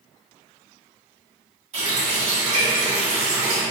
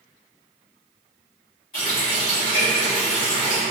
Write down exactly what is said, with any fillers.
(no speech)